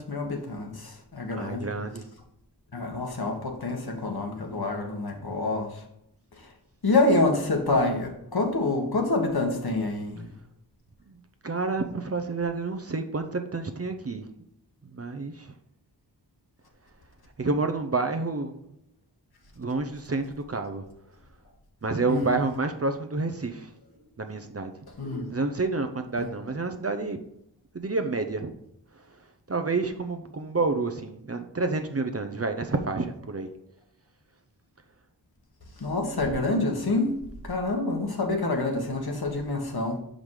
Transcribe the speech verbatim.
mil habitantes. É grande. Ah, é grande. É, nossa, é uma potência econômica do agronegócio. E aí onde você está? Quanto, quantos habitantes tem aí? Cara, pra falar assim, a verdade, eu não sei quantos habitantes tem aqui. Mas... é que eu moro num bairro longe do centro do Cabo. Mas é o hum. bairro mais próximo do Recife, da minha cidade. Hum. Mas eu não sei não a quantidade não, mas é uma cidade, eu diria, média. Talvez como, como Bauru, assim, trezentos mil habitantes, vai, nessa faixa, por aí. Nossa, é grande assim? Caramba, eu não sabia que era grande assim, não tinha essa dimensão.